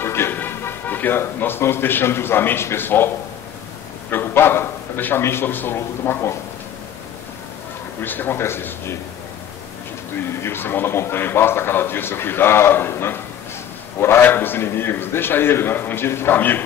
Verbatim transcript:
Por quê? Porque nós estamos deixando de usar a mente pessoal preocupada para deixar a mente do absoluto tomar conta. É por isso que acontece isso, de, de, de vir o sermão da montanha, basta cada dia o seu cuidado, né? Orai pelos inimigos, deixa ele, né? Um dia ele fica amigo.